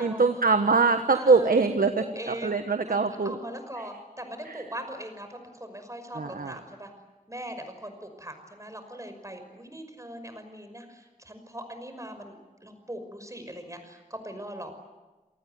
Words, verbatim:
กินส้มตำมาก ถ้าปลูกเองเลย เอาเมลเอง ็ดมะละกอมาปลูก เอามะละกอ แต่ไม่ได้ปลูกบ้านตัวเองนะ เพราะเป็นคนไม่ค่อยชออบรดนา ๆ ำใช่เปล่า แม่เนี่ยเป็นคนปลูกผัก ใช่ไหม เราก็เลยไป "อุ๊ย นี่เธอเนี่ยมันมีนะ ฉันเพาะอันนี้มา มัน ลองปลูกดูสิ" อะไรอย่างเงี้ย ก็ไปล่อลอง